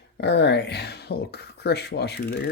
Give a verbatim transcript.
All right, a little crush washer there.